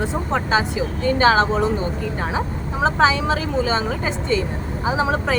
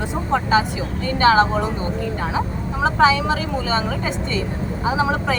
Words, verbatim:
ും പൊട്ടാസ്യവും ഇതിൻ്റെ അളവുകളും നോക്കിയിട്ടാണ് നമ്മൾ പ്രൈമറി മൂലകങ്ങൾ ടെസ്റ്റ് ചെയ്യുന്നത്. അത് നമ്മൾ